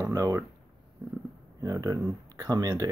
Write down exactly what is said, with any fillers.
don't know it, you know, doesn't come into